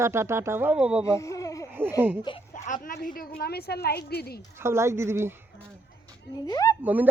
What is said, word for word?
tata tata বাবা বাবা আপনার ভিডিওগুলো আমি সব লাইক দিয়ে দিই সব লাইক দিয়ে দিবি হ্যাঁ মমিন